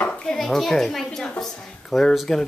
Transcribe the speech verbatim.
Because I can't okay. do my jumps. Claire's going to